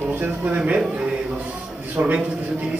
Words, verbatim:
Como ustedes pueden ver, eh, los disolventes que se utilizan